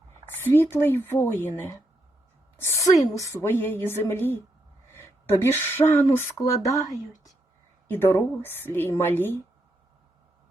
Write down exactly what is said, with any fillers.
світлий воїне, сину своєї землі, тобі шану складають і дорослі, і малі.